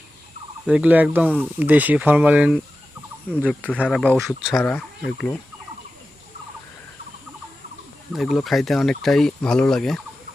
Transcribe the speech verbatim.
এগুলো একদম দেশি ফরমালিন যুক্ত ছাড়া বা ওষুধ ছাড়া। এগুলো এগুলো খাইতে অনেকটাই ভালো লাগে।